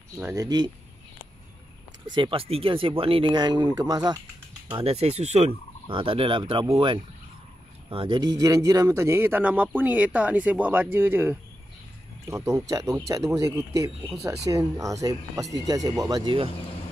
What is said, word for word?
Nah, jadi saya pastikan saya buat ni dengan kemas lah. Ha, dan saya susun. Ha, tak adalah berterabur kan. Ha, jadi jiran-jiran bertanya, eh tanam apa ni? Eh tak, ni saya buat baja je. Ha, tongcat, tongcat tu pun saya kutip construction. Ha, saya pastikan saya buat baja lah.